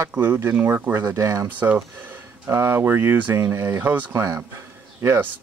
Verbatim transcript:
hot glue didn't work worth a damn, so uh, we're using a hose clamp. Yes,